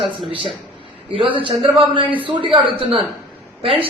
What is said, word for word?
విషయం ఈ రోజు చంద్రబాబు నాయుడిని సూటిగా అడుగుతున్నాను. పెన్షన్